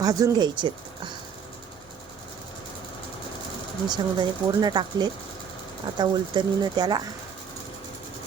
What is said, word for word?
भाजून घ्यायचेत. मी शेंगदाणे पूर्ण टाकलेत. आता उलटणीनं त्याला